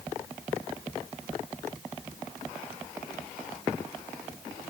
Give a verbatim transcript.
(no speech)